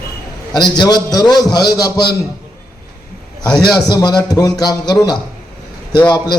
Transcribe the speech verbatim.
आणि जेव्हा दररोज हळद आपण आहे असं मनात ठेवून काम करू ना, तेव्हा आपल्या